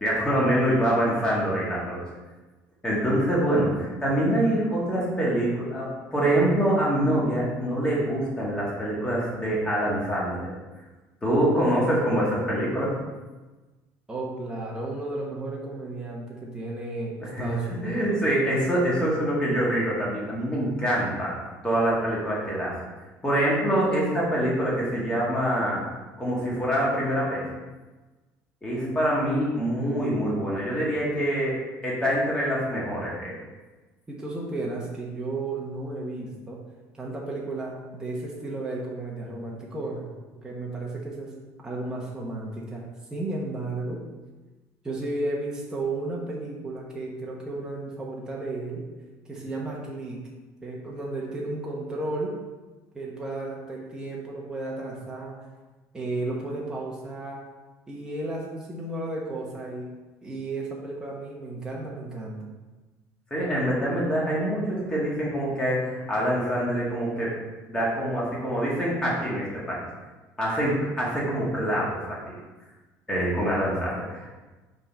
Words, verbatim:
ya por lo menos iba avanzando ahí la noche. Entonces, bueno, también hay otras películas. Por ejemplo, a mi novia no le gustan las películas de Adam Sandler. ¿Tú conoces como esas películas? Oh, claro, uno de los mejores comediantes que tiene Estados Unidos. Sí, eso, eso es lo que yo digo también. A mí me encantan todas las películas que él hace. Por ejemplo, esta película que se llama Como si fuera la primera vez, es para mí muy, muy buena. Yo diría que está entre las mejores de él. Si tú supieras que yo no he visto tanta película de ese estilo de él como media romanticona, que me parece que esa es algo más romántica. Sin embargo, yo sí he visto una película que creo que es una de mis favoritas de él, que se llama Click, que es donde él tiene un control, que él puede adelantar el tiempo, lo puede atrasar, eh, lo puede pausar, y él hace un sinnúmero de cosas, y, y esa película a mí me encanta, me encanta. Sí, en verdad, en verdad, hay muchos que dicen como que Adam Sandler como que da como así, como dicen aquí en este país, hacen, hace como clavos aquí, eh, con Adam Sandler.